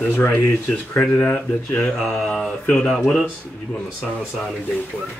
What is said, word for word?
This right here is just credit app that you uh, filled out with us. You're going to sign, sign, and date for it.